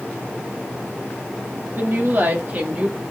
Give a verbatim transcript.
The new life came new